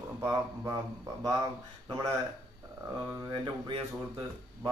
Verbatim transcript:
നമ്മുടെ നമ്മുടെ എൻ്റെ പ്രിയ സുഹൃത്ത്